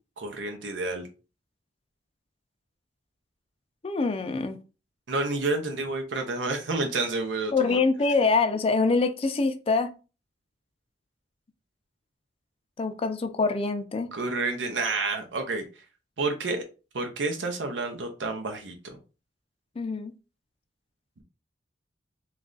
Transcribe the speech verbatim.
Corriente ideal. Hmm, No, ni yo lo entendí, güey, pero déjame, déjame chance, güey, otro más. corriente ideal, o sea, es un electricista, está buscando su corriente. Corriente, nah, ok. ¿Por qué? ¿Por qué estás hablando tan bajito? Ujú.